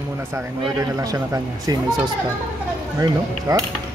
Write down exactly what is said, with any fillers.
Muna sa akin, order na lang siya ng kanya. Si may sauce pa. Ayun no? Sarap.